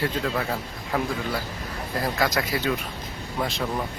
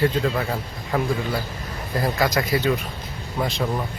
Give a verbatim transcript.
খেজুরের বাগান, আলহামদুলিল্লাহ। দেখেন কাঁচা খেজুর, মাশাআল্লাহ।